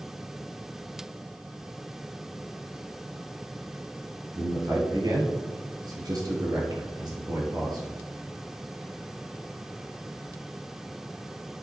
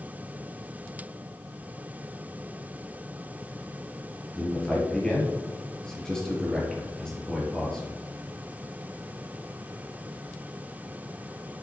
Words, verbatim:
Didn't the fight begin? Suggested the rector as the boy paused.